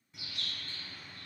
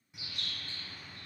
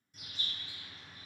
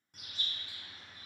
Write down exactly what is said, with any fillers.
(no speech)